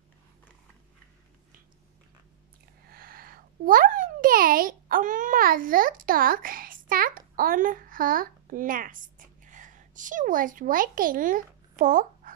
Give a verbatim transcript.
One day, a mother duck sat on her nest. She was waiting for